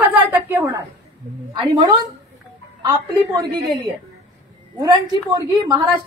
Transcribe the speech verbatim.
हजार टक्के होणार. आणि म्हणून आपली पोरगी गेली आहे, उरणची पोरगी महाराष्ट्र